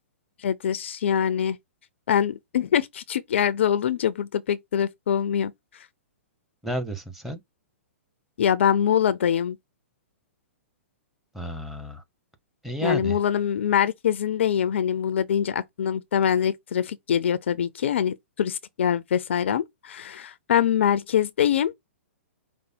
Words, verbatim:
Öyledir yani. Ben küçük yerde olunca burada pek trafik olmuyor. Neredesin sen? Ya ben Muğla'dayım. Ha. E Yani yani. Muğla'nın merkezindeyim. Hani Muğla deyince aklına muhtemelen direkt trafik geliyor tabii ki. Hani turistik yer vesaire ama ben merkezdeyim.